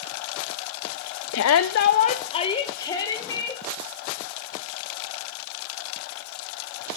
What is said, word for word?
ten dollars? Are you kidding me?